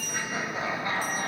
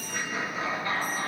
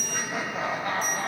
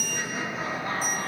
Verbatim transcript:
(no speech)